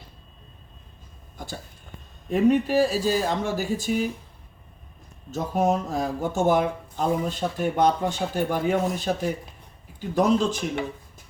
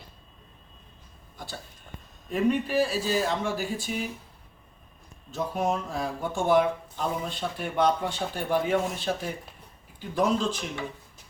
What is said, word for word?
আচ্ছা, এমনিতে এই যে আমরা দেখেছি যখন গতবার আলমের সাথে বা আপনার সাথে বা রিয়ামনির সাথে একটি দ্বন্দ্ব ছিল,